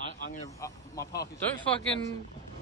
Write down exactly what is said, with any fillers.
I, I'm gonna. Uh, my parking. Don't fucking.